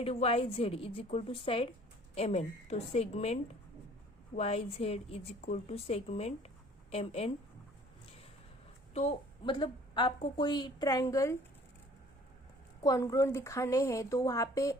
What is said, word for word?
Y Z is equal to side M N, तो segment Y Z is equal to segment M N. तो मतलब आपको कोई triangle congruent दिखाने हैं तो वहाँ पे